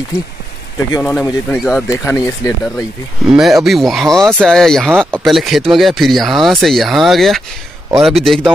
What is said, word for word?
थी क्योंकि उन्होंने मुझे इतनी ज़्यादा देखा नहीं इसलिए डर रही थी। मैं अभी वहाँ से आया यहाँ, पहले खेत में गया, फिर यहाँ से यहाँ आ गया और अभी देखता हूँ